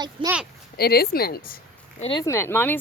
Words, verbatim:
Like mint. It is mint. It is mint. Mommy's